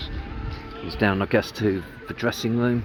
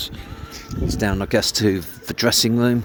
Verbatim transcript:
It's down, I guess, to the dressing room.